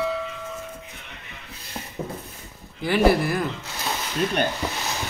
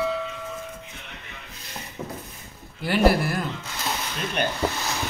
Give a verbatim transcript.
ఏంటిది ఇట్లా